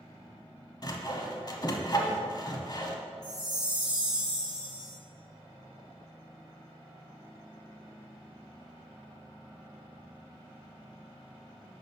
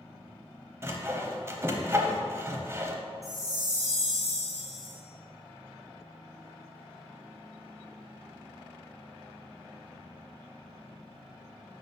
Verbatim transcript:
(no speech)